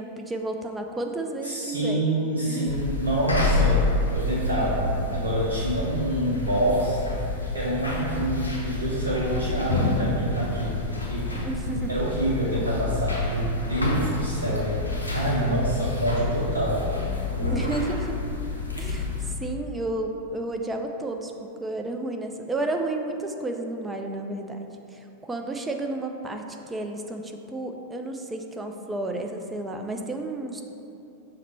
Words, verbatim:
podia voltar lá quantas vezes quiser. Sim, sim. Nossa, eu tentava. Agora eu tinha um boss que era um do céu roteado pra mim aqui. Era horrível, eu tentava passar. Deus do céu. Ai, nossa, foda total. Sim, eu, eu odiava todos, porque eu era ruim nessa. Eu era ruim em muitas coisas no Mario, na verdade. Quando chega numa parte que eles estão tipo, eu não sei o que é uma floresta, sei lá, mas tem uns